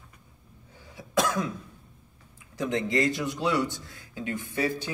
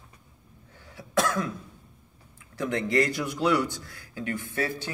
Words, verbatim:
Tell him to engage those glutes and do fifteen